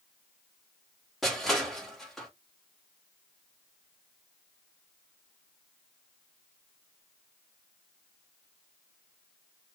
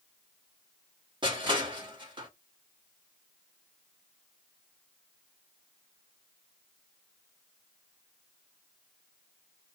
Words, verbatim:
(no speech)